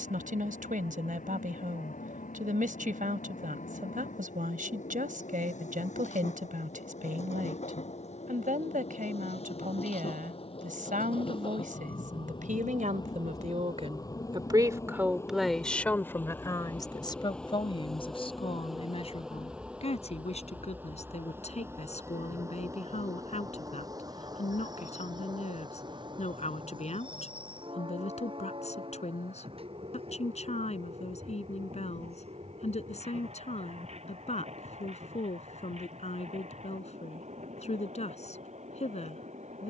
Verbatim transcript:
snotty-nosed twins in their babby home, to the mischief out of that, so that was why she just gave a gentle hint about his being late. And then there came out upon the air the sound of voices and the pealing anthem of the organ. A brief cold blaze shone from her eyes that spoke volumes of scorn immeasurable. Gertie wished to goodness they would take their squalling baby home out of that, and not get on her nerves. No hour to be out, and the little brats of twins, touching chime of those evening bells, and at the same time a bat flew forth from the ivied belfry, through the dusk, hither,